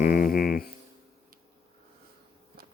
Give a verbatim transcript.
Mm-hmm.